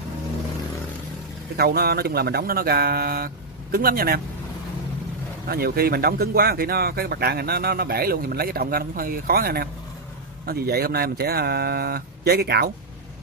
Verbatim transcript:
Cái khâu nó nói chung là mình đóng nó nó ra cứng lắm nha anh em. Nó nhiều khi mình đóng cứng quá khi nó cái bạc đạn này nó nó nó bể luôn thì mình lấy cái trồng ra nó cũng hơi khó nha anh em. Nó vì vậy hôm nay mình sẽ uh, chế cái cảo